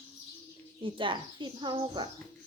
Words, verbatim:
นี่จ้ะฟีบเฮาก็